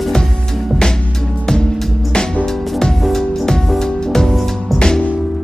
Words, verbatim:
(no speech)